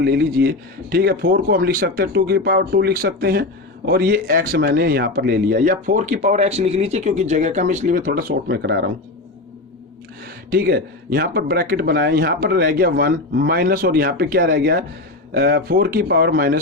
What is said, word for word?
ले लीजिए, ठीक है। फोर को हम लिख सकते हैं टू की पावर टू लिख सकते हैं, और ये एक्स मैंने यहाँ पर ले लिया, या फोर की पावर एक्स लिख लीजिए क्योंकि जगह कम इसलिए मैं थोड़ा शॉर्ट में करा रहा हूँ, ठीक है। यहाँ पर ब्रैकेट बनाया, यहाँ पर रह गया वन माइनस, और यहाँ पे क्या रह गया फोर की पावर माइनस